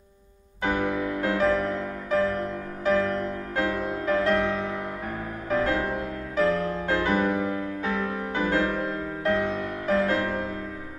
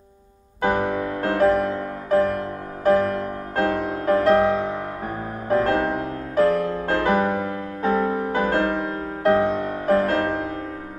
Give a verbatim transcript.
(no speech)